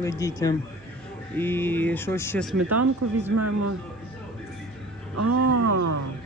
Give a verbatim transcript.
дітям. І що ще, сметанку візьмемо? А,